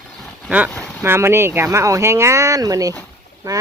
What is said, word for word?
เนาะมามื้อนี้ก็มาออกแรงงานมื้อนี้